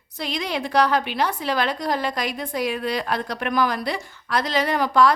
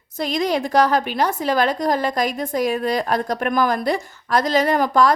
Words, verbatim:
so இது எதுக்காக அப்படின்னா, சில வழக்குகள்ல கைது செய்யறது, அதுக்கப்புறமா வந்து அதுலேருந்து நம்ம பா